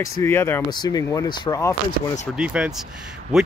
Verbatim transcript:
next to the other. I'm assuming one is for offense, one is for defense. Which